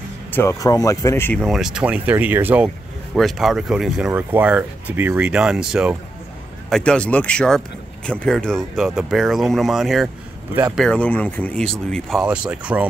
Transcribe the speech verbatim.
to a chrome-like finish even when it's twenty, thirty years old, whereas powder coating is going to require to be redone. So it does look sharp compared to the, the, the bare aluminum on here, but that bare aluminum can easily be polished like chrome.